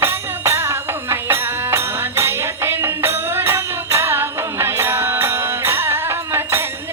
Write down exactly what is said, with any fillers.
(no speech)